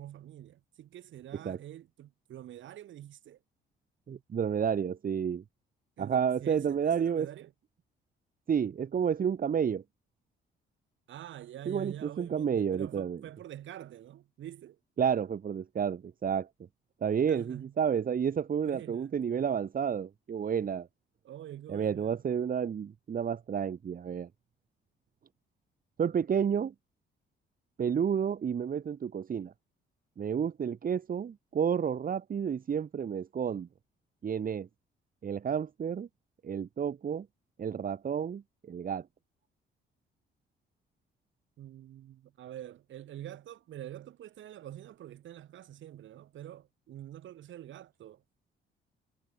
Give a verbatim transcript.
familia. Así que será Exacto. el pr- dromedario, me dijiste. Dromedario, sí. El dro- Ajá, o ¿Sí sea, el es, el- es el dromedario es, dromedario? sí, es como decir un camello. Ah, ya, Es ya, igualito, ya, es un obviamente. camello, Pero fue, fue literalmente. por descarte, ¿no? ¿Viste? Claro, fue por descarte, exacto. Está bien, sí, sí sabes. ah, Y esa fue una pregunta Buena. de nivel avanzado. Qué buena. Oye, qué Ya mira, te voy a buena. hacer una, una más tranquila, a ver. Soy pequeño, peludo y me meto en tu cocina. Me gusta el queso, corro rápido y siempre me escondo. ¿Quién es? ¿El hámster, el topo, el ratón, el gato? Mm, A ver, el, el gato, mira, el gato puede estar en la cocina porque está en las casas siempre, ¿no? Pero mm, no creo que sea el gato.